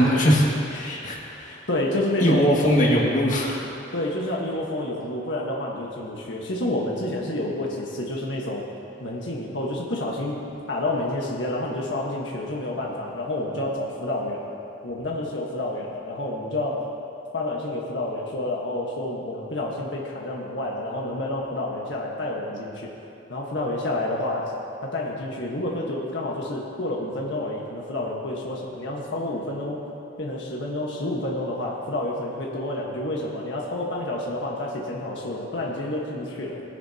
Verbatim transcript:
对，就是一窝蜂的涌入。对，就是要一窝蜂涌入，不然的话你就进不去。其实我们之前是有过几次，就是那种门禁以后，就是不小心打到门禁时间，然后你就刷不进去了，就没有办法，然后我们就要找辅导员。我们当时是有辅导员的，然后我们就要发短信给辅导员说，然后说我们不小心被卡在门外了，然后能不能让辅导员下来带我们进去？然后辅导员下来的话，他带你进去，如果说就刚好就是过了五分钟而已，可能辅导员会说什么？你要是超过五分钟变成十分钟、十五分钟的话，辅导员可能会多问两句为什么？你要超过半个小时的话，他写检讨书了，不然你今天就进不去了。